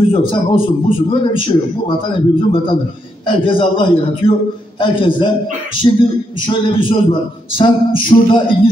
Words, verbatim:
Yok, sen olsun busun öyle bir şey yok. Bu vatan hepimizin vatanı. Herkes Allah yaratıyor. Herkes de şimdi şöyle bir söz var. Sen şurada İngiliz